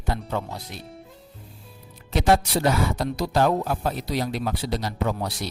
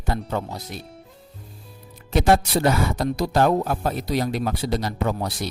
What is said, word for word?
dan promosi. Kita sudah tentu tahu apa itu yang dimaksud dengan promosi.